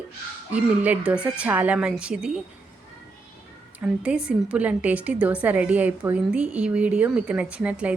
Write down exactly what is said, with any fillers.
ఈ మిల్లెట్ దోశ చాలా మంచిది. అంతే, simple and tasty dosa ready అయిపోయింది. ఈ వీడియో మీకు నచ్చినట్లయితే